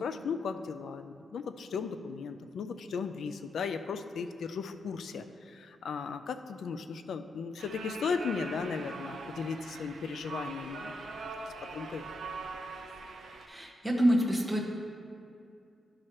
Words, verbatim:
Спрашиваю: "Ну, как дела?" "Ну, вот ждем документов, ну, вот ждем визу". Да, я просто их держу в курсе. А, как ты думаешь, ну что, м, всё-таки стоит мне, да, наверно, поделиться своими переживаниями с подругой? Я думаю, тебе стоит